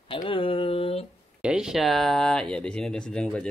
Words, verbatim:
Halo, Keisha. Ya, di sini dia sedang belajar